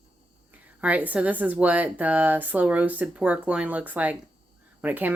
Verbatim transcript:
All right, so this is what the slow roasted pork loin looks like when it came